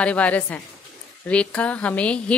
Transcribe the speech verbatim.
हमारे वायरस हैं। रेखा हमें